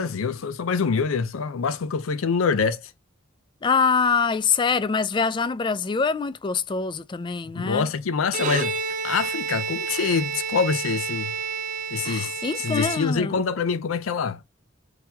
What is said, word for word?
Brasil, eu sou, eu sou mais humilde, só, o máximo que eu fui aqui no Nordeste. Ai, sério, mas viajar no Brasil é muito gostoso também, né? Nossa, que massa, mas África, como que você descobre esse, esse- esses, esses destinos aí? Então, Conta pra mim como é que é lá.